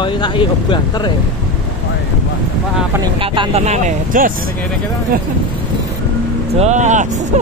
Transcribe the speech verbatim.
Saiki yo banter ya. Wah, peningkatan tenan ya. Jos. Jos.